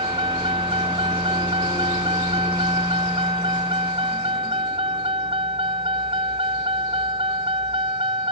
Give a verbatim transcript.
(no speech)